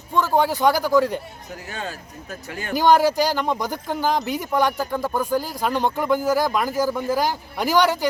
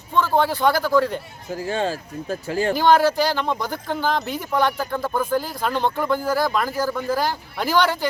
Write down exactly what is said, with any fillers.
ಪೂರ್ವಕವಾಗಿ ಸ್ವಾಗತ ಕೋರಿದೆ. ಸರ್, ಈಗ ಇಂಥ ಚಳಿ ಅನಿವಾರ್ಯತೆ ನಮ್ಮ ಬದುಕನ್ನ ಬೀದಿ ಪಾಲಾಗ್ತಕ್ಕಂಥ ಪರಿಸ್ಥಿತಿಯಲ್ಲಿ ಸಣ್ಣ ಮಕ್ಕಳು ಬಂದಿದ್ದಾರೆ, ಬಾಣತಿಯರು ಬಂದಿದ್ದಾರೆ, ಅನಿವಾರ್ಯತೆ